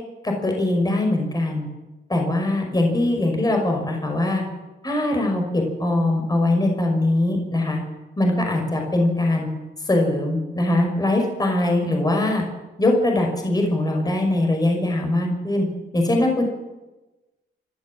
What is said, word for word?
กับตัวเองได้เหมือนกัน แต่ว่าอย่างที่ อย่างที่เราบอกอะค่ะว่า ถ้าเราเก็บออมเอาไว้ในตอนนี้นะคะ มันก็อาจจะเป็นการเสริมนะคะไลฟ์สไตล์ หรือว่ายกระดับชีวิตของเราได้ในระยะยาวมากขึ้น อย่างเช่น ถ้าคุณ